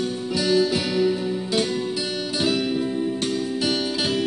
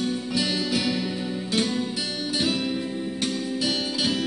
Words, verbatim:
(no speech)